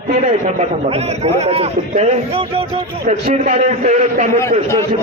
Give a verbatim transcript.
थांबा थांबा थांबा थोडं काय चुकतंय. दक्षिण काळे सौरभ कामत पोस्टरची